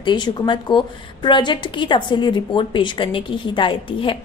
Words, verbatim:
प्रदेश हुकूमत को प्रोजेक्ट की तफसीली रिपोर्ट पेश करने की हिदायत दी है।